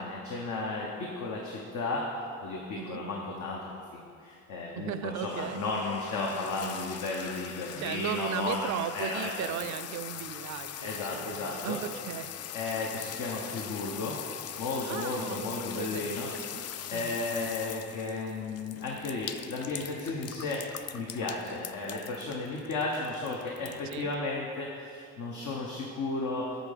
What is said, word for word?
Eh, c'è una piccola città, oddio piccola, manco tanto alla fine, ehm, comunque insomma Okay. no non stiamo parlando di livello di cioè non Berlino, una Monaco, metropoli, però è anche un villaggio. esatto, esatto, Okay. ehm, che si chiama Friburgo, molto, molto, Ah, molto bellino, ehm, che, mhmm, anche lì l'ambientazione in sé mi piace, ehm, le persone mi piacciono, solo che sì. effettivamente non sono sicuro